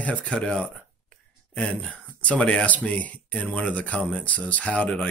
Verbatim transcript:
have cut out, and somebody asked me in one of the comments, says, how did I